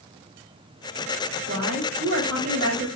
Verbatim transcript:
Why? You are talking about your